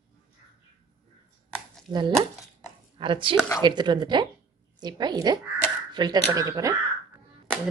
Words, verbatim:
நல்லா அரைச்சி எடுத்துகிட்டு வந்துட்டேன். இப்போ இதை ஃபில்டர் பண்ணிக்க போகிறேன்.